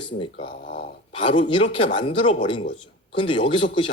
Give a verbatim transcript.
했습니까? 바로 이렇게 만들어 버린 거죠. 근데 여기서 끝이